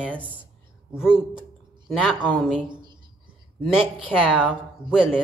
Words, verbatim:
Ruth, Naomi, Metcalf, Willis,